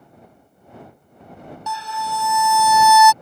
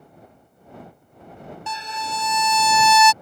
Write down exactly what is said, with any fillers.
(no speech)